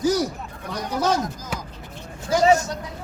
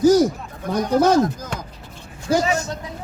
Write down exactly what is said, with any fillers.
G, man to man. Next.